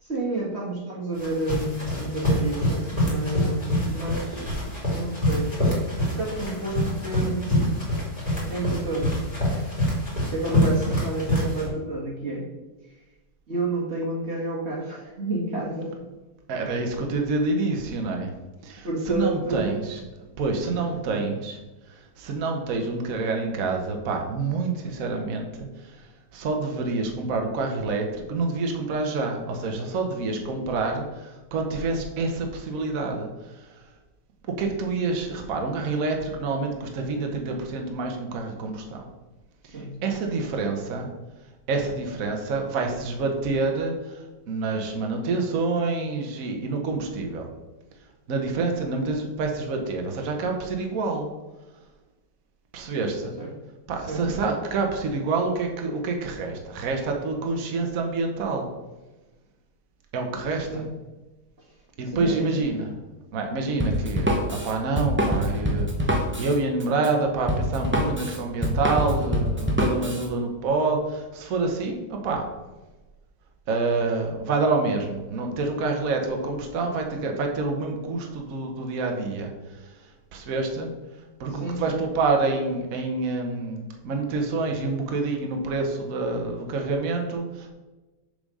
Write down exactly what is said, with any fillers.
Sim, estamos, estamos a ver. Uh, mas não sei. Estamos muito entre todos. O que acontece com a conversa toda, que é. Eu não tenho onde carregar o carro em casa. Era isso que eu te ia dizer de início, não é? Porque se não tens, pois, se não tens, se não tens onde carregar em casa, pá, muito sinceramente, só deverias comprar o carro elétrico, não devias comprar já, ou seja, só devias comprar quando tivesses essa possibilidade. O que é que tu ias, repara, um carro elétrico normalmente custa vinte a trinta por cento mais que um carro de combustão. Essa diferença, essa diferença vai se esbater nas manutenções e, e no combustível. Na diferença na manutenção vai se esbater, ou seja, acaba por ser igual. Percebeste? Pá, se, se acaba por ser igual, o que, é que, o que é que resta? Resta a tua consciência ambiental. É o que resta. E depois imagina, não é? Imagina que, ah, pá, não, pá, eu e a namorada, pá, pensamos muito na questão ambiental, cada uma ajuda no pode. Se for assim, opá, Uh, vai dar ao mesmo. Não ter o carro elétrico ou combustão vai ter, vai ter o mesmo custo do, do dia a dia. Percebeste? Porque o que tu vais poupar em, em um, manutenções e um bocadinho no preço da, do carregamento